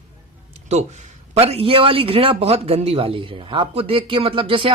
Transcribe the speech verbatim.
तो पर ये वाली घृणा बहुत गंदी वाली घृणा है, आपको देख के मतलब जैसे